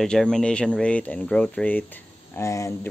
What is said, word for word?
germination rate and growth rate, and